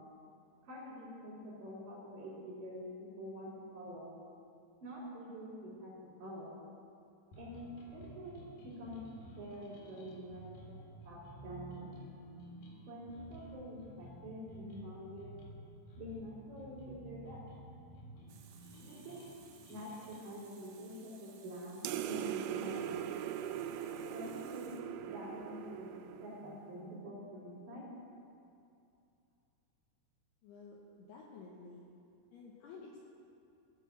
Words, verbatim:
Car seats become more popular each year because people want to follow, not agencies have to follow. And influence becomes shared learning rather than top down. When people feel respected and valued, they naturally give their best. I think that's the kind of leadership that lasts and inspires. When people see that leaders with a set of principles and insight, Well, definitely. And I'm ex-